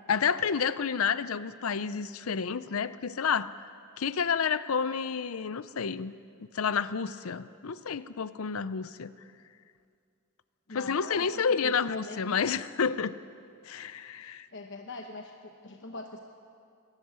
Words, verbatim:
Até aprender a culinária de alguns países diferentes, né? Porque, sei lá, o que, que a galera come, não sei, sei lá, na Rússia. Não sei o que o povo come na Rússia. Tipo assim, não sei nem se eu iria na Rússia, mas... É verdade, mas tipo, a gente não pode